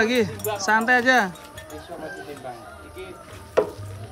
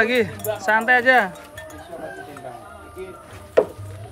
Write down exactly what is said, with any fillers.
Lagi santai aja.